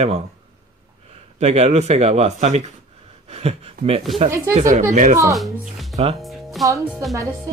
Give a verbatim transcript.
もん。Like it looks like a what? Stomach. Me- it tastes like a medicine. Huh? Tums, the medicine.